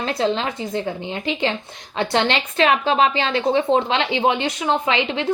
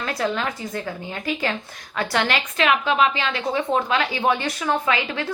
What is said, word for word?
में चलना है और चीजें करनी है, ठीक है। अच्छा नेक्स्ट है आपका, आप यहाँ देखोगे फोर्थ वाला, इवोल्यूशन ऑफ राइट विद